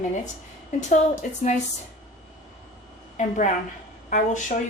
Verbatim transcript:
minutes until it's nice and brown. I will show you